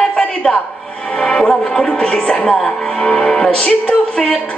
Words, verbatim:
فريدة وراه نقولوا بلي زعما ماشي التوفيق